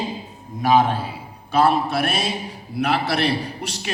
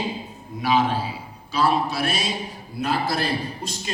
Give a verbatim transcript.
ना रहें, काम करें ना करें, उसके